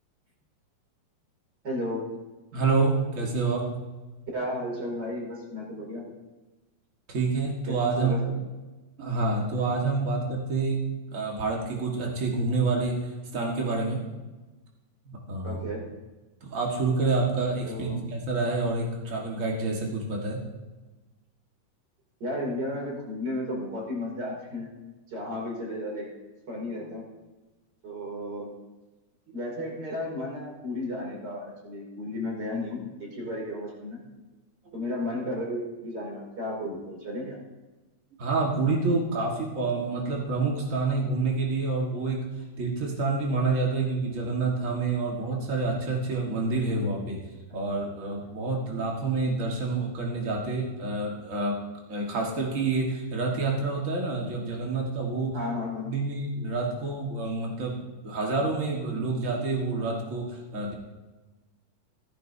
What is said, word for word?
Hello. Hello. कैसे हो आप? क्या हालचाल भाई? बस मैं तो बढ़िया। ठीक है, तो कैसा आज चल रहा हम। है सब? हाँ, तो आज हम बात करते हैं अ, भारत के कुछ अच्छे घूमने वाले स्थान के बारे में। अ, ओके। तो आप शुरू करें, आपका एक्सपीरियंस तो कैसा रहा है और एक ट्रैवल गाइड जैसा कुछ बताएं। यार, इंडिया में घूमने में तो बहुत ही मजे आते हैं। जहाँ भी चले जाओ, लाइक फन ही रहता है। तो वैसे एक मेरा मन है पूरी जाने का। एक्चुअली पूरी मैं गया नहीं हूँ, एक ही बार गया हूँ बचपन में। तो मेरा मन कर रहा है पूरी जाने का। क्या बोलते हो, चलें क्या? हाँ, पुरी तो काफी प- मतलब प्रमुख स्थान है घूमने के लिए, और वो एक तीर्थ स्थान भी माना जाता है क्योंकि जगन्नाथ धाम है और बहुत सारे अच्छे अच्छे मंदिर है वहाँ पे। और अ, बहुत लाखों में दर्शन हो- करने जाते हैं। अ, अ, खासकर कि ये रथ यात्रा होता है ना जब जगन्नाथ का, वो हाँ हाँ हाँ। पुरी में रथ को अ, मतलब हजारों में लोग जाते हैं वो रथ को